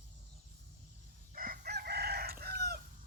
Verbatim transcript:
(no speech)